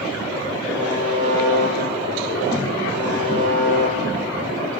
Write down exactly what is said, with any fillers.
(no speech)